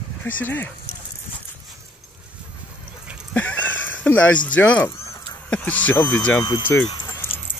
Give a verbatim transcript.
Where's it at? Nice jump. Shelby jumping too.